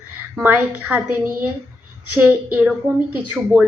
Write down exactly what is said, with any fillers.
mic হাতে নিয়ে সে এরকমই কিছু বল